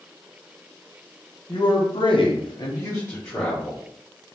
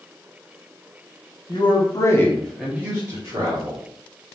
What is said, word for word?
You are brave and used to travel.